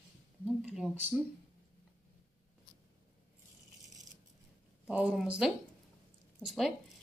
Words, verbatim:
Пленкасын. Бауырымыздың осылай